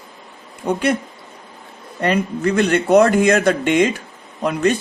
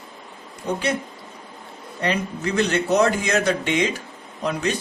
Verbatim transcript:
Okay, and we will record here the date on which